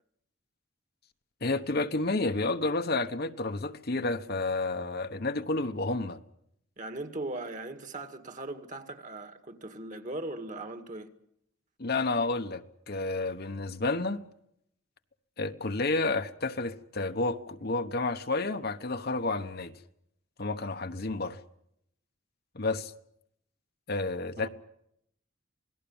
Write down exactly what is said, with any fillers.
هي بتبقى كمية، بيأجر مثلا على كمية ترابيزات كتيرة، فالنادي كله بيبقى هم. يعني انتوا يعني انت ساعة التخرج بتاعتك آه، كنت في الإيجار ولا عملتوا ايه؟ لا أنا هقول لك، آه، بالنسبة لنا الكلية احتفلت جوه جوه الجامعة شوية، وبعد كده خرجوا على النادي. هما كانوا حاجزين بره بس. آه، لك